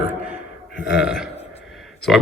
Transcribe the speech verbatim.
Uh,